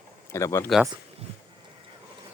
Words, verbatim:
এটা বট গাছ।